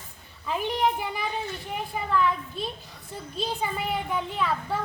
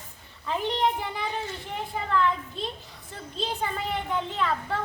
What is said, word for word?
ಹಳ್ಳಿಯ ಜನರು ವಿಶೇಷವಾಗಿ ಸುಗ್ಗಿ ಸಮಯದಲ್ಲಿ ಹಬ್ಬ